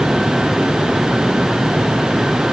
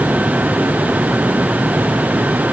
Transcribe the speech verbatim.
(no speech)